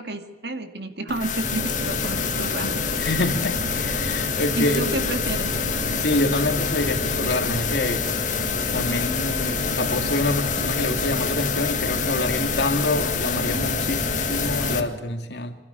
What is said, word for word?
que hice, definitivamente prefiero comer susurrando. ¿Y okay. tú qué prefieres? Sí, yo también preferiría susurrar, es que también tampoco soy una persona que le gusta llamar la atención y creo que hablar gritando llamaría muchísimo la atención.